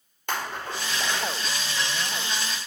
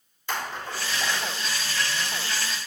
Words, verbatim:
(no speech)